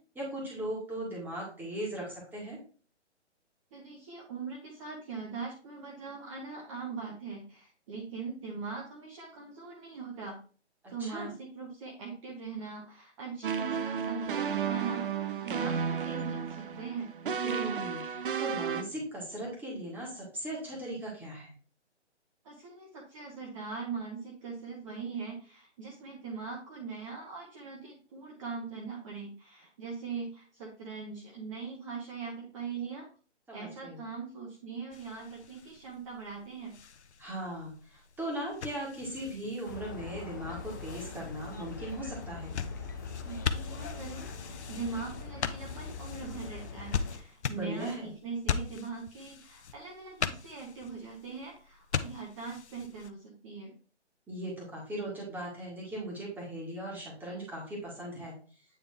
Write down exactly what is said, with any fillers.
या कुछ लोग तो दिमाग तेज रख सकते हैं? तो देखिए, उम्र के साथ याददाश्त में बदलाव आना आम बात है, लेकिन दिमाग हमेशा कमजोर नहीं होता। तो अच्छा। मानसिक रूप से एक्टिव रहना, अच्छी आदत और संतुलन अपनाना दिमाग को तेज रख सकते हैं। हम्म, तो मानसिक कसरत के लिए ना सबसे अच्छा तरीका क्या है? असल में सबसे असरदार मानसिक कसरत वही है जिसमें दिमाग को नया और चुनौतीपूर्ण काम करना पड़े, जैसे शतरंज, नई भाषा या फिर पहेलियां। समझ ऐसा गई। काम सोचने और याद रखने की क्षमता बढ़ाते हैं। हाँ, तो ना क्या किसी भी उम्र में दिमाग को तेज करना मुमकिन हो सकता है? जी हाँ, जरूर। दिमाग में लचीलापन उम्र भर रहता है। नया बढ़िया है। सीखने से दिमाग के अलग-अलग हिस्से एक्टिव हो जाते हैं और याददाश्त बेहतर हो सकती है। ये तो काफी रोचक बात है। देखिए, मुझे पहेलियाँ और शतरंज काफी पसंद है।